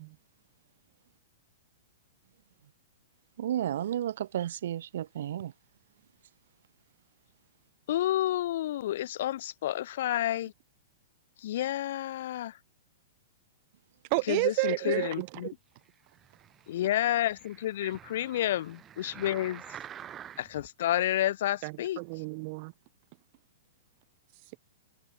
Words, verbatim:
Yeah, let me look up and see if she up in here. Ooh, it's on Spotify. Yeah. Oh, Because is it's included it? in yeah, it's included in premium, which means I can start it as I Got it speak. anymore.